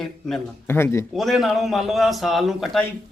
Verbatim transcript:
ਮਿਲਣਾ। ਹਾਂਜੀ, ਉਹਦੇ ਨਾਲੋਂ ਮੰਨ ਲਓ ਆ ਸਾਲ ਨੂੰ ਕੱਟਾ ਹੀ